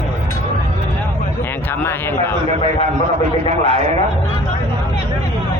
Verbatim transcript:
แห้งคำมาแห้งเบาไปทันเพราะเราไปเป็นยังหลายนะครับ